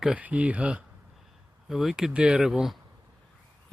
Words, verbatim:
Фіга, велике дерево.